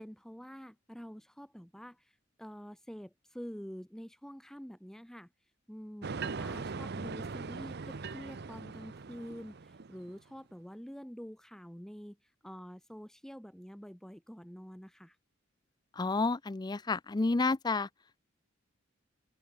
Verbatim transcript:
เป็นเพราะว่าเราชอบแบบว่า เอ่อ เสพสื่อในช่วงค่ำแบบเนี้ยค่ะ อืม หรือว่าชอบดูซีรีส์เครียด ๆ ตอนกลางคืน หรือชอบแบบว่าเลื่อนดูข่าวใน เอ่อ Social แบบเนี้ยบ่อย ๆ ก่อนนอนน่ะค่ะ อ๋อ อันเนี้ยค่ะ อันนี้น่าจะ